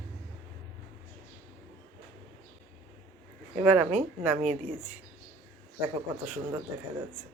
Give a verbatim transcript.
এবার আমি নামিয়ে দিয়েছি, দেখো কত সুন্দর দেখা যাচ্ছে।